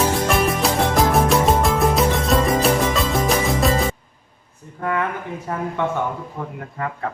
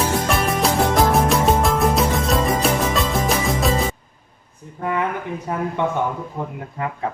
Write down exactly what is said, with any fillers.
สวัสดีครับนักเรียนชั้นป.สอง ทุกคนนะครับกับ